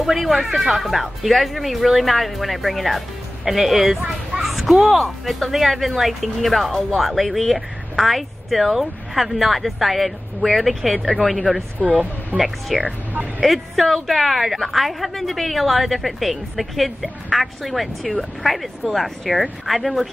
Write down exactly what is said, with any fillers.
nobody wants to talk about. You guys are gonna be really mad at me when I bring it up. And it is school. It's something I've been like thinking about a lot lately. I still have not decided where the kids are going to go to school next year. It's so bad. I have been debating a lot of different things. The kids actually went to private school last year. I've been looking